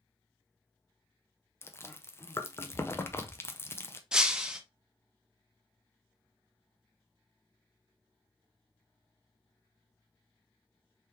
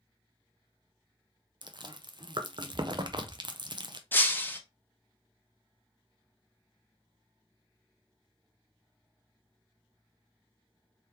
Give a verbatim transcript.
(no speech)